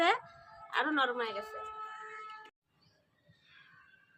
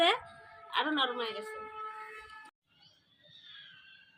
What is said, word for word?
আরো নরম হয়ে গেছে।